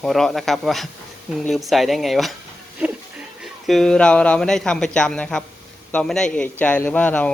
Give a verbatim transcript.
หัวเราะนะครับว่าลืมใส่ได้ไงวะคือเราเราไม่ได้ทำประจำนะครับเราไม่ได้เอะใจหรือว่าเรา